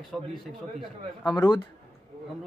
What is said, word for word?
एक सौ बीस एक सौ तीस। अमरूद